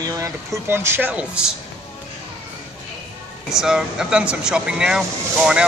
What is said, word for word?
around to poop on shelves. So I've done some shopping now, gone out.